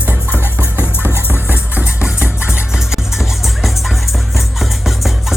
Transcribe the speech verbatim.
(no speech)